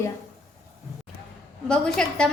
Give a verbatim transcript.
बघू शकता